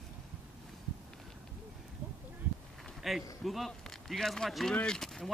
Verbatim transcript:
Hey, move up. You guys watch in.